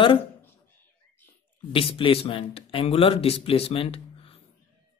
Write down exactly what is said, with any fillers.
displacement angular displacement